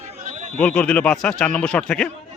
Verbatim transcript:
গোল করে দিল বাদশা চার নম্বর শট থেকে।